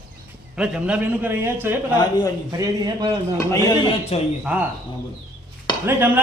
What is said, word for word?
અરે જમના બેનું કરે અહીંયા છે પેલા ફરિયાદી હે પર અહીંયા જ છે અહીંયા હા એટલે જમના